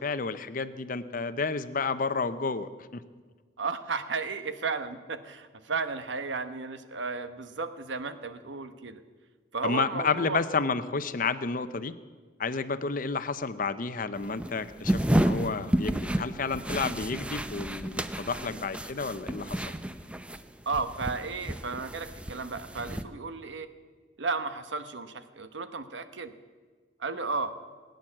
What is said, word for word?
فعلًا والحاجات دي، ده أنت دارس بقى برّه وجوّه. آه حقيقي فعلًا، فعلًا حقيقي يعني أنا ش آآ بالضبط زي ما أنت بتقول كده، طب فهو ما ب قبل الموضوع بس أمّا نخش نعدّي النقطة دي، عايزك بقى تقول لي إيه اللي حصل بعديها لمّا أنت اكتشفت إن هو بيكدب، هل فعلًا طلع بيكدب واتضح لك بعد كده والّا إيه اللي حصل؟ آه، فإيه، فأنا جاي لك في الكلام بقى، فلقيته بيقول لي إيه: "لأ ما حصلش." ومش عارف إيه، قُلت له: "أنت متأكد؟" قال لي: "آه."